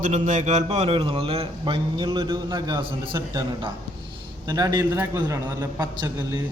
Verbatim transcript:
പതിനൊന്നേകാൽ പവൻ വരുന്നത് നല്ല ഭംഗിയുള്ളൊരു നഗാസിൻ്റെ സെറ്റാണ് കേട്ടോ. ഇതിൻ്റെ അടിയിലത്തെ നെക്ലസിലാണ് നല്ല പച്ചക്കല്ല്